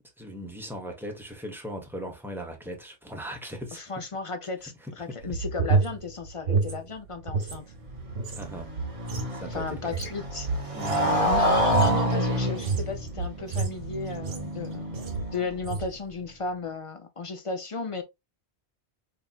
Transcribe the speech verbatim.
Une vie sans raclette, je fais le choix entre l'enfant et la raclette. Je prends la raclette. Franchement, raclette. raclette. Mais c'est comme la viande, t'es censé arrêter la viande quand t'es enceinte. Ah, ah. Enfin, pas cuite. Non, non, non, parce que je, je sais pas si t'es un peu familier euh, de, de l'alimentation d'une femme euh, en gestation, mais